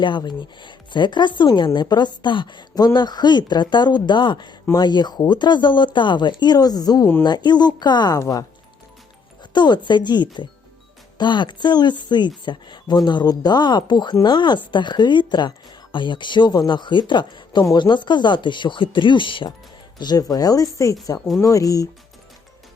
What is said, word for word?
галявині. Це красуня непроста, вона хитра та руда, має хутро золотаве і розумна, і лукава. Хто це, діти? Так, це лисиця. Вона руда, пухнаста, хитра. А якщо вона хитра, то можна сказати, що хитрюща. Живе лисиця у норі.